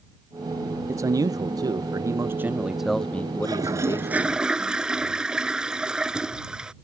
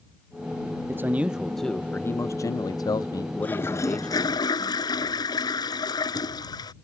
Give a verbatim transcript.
It's unusual, too, for he most generally tells me what he is engaged in.